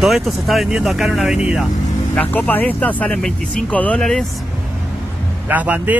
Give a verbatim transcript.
Todo esto se está vendiendo acá en una avenida. Las copas estas salen veinticinco dólares. Las banderas